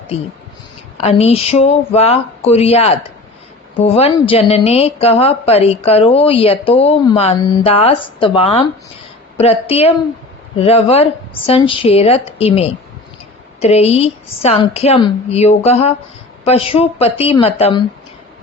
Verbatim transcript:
ती। अनीशो वा कुर्यात् भुवन जनने कः परिकरो यतो मंदास्तवां प्रत्ययम रवर संशेरत इमे। त्रयी सांख्यम योगः पशुपतिमतं